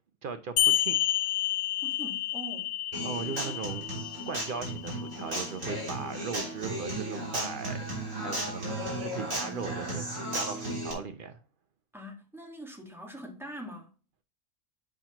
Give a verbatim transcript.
叫叫 poutine。poutine 哦哦，就是那种灌浇型的薯条，就是会把肉汁和这个块，还有可能还可以加肉，就是加到薯条里面。啊，那那个薯条是很大吗？